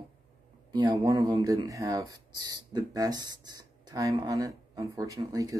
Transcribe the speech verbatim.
yeah, one of them didn't have t the best time on it, unfortunately, because